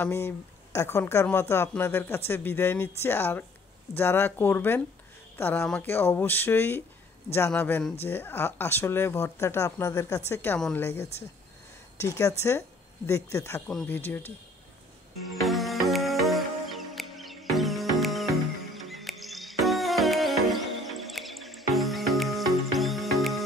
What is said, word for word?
আমি এখনকার মতো আপনাদের কাছে বিদায় নিচ্ছি। আর যারা করবেন তারা আমাকে অবশ্যই জানাবেন যে আসলে ভর্তাটা আপনাদের কাছে কেমন লেগেছে। ঠিক আছে, দেখতে থাকুন ভিডিওটি।